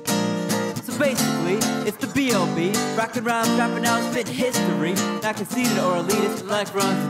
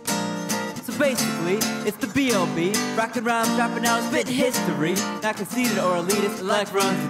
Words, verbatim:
So basically, it's the B O B, rockin' rhymes, dropping out, spitting history. Not conceited or elitist, like runs